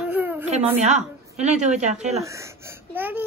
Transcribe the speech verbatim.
开猫喵，现在就回家开了。